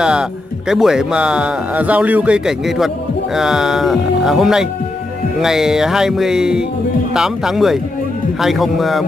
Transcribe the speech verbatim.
À, cái buổi mà à, giao lưu cây cảnh nghệ thuật à, à, hôm nay ngày hai mươi tám tháng mười hai nghìn không trăm